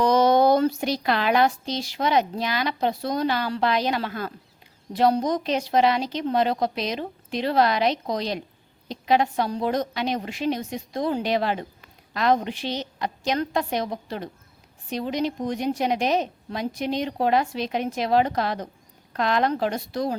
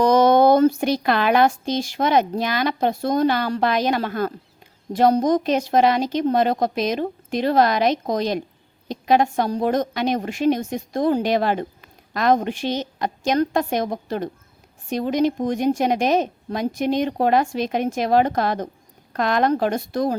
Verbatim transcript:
ఓం శ్రీ కాళహస్తీశ్వర జ్ఞాన ప్రసూనాంబాయ నమః. జంబూకేశ్వరానికి మరొక పేరు తిరువారై కోయల్. ఇక్కడ శంభుడు అనే ఋషి నివసిస్తూ ఉండేవాడు. ఆ ఋషి అత్యంత శివభక్తుడు. శివుడిని పూజించినదే మంచినీరు కూడా స్వీకరించేవాడు కాదు. కాలం గడుస్తూ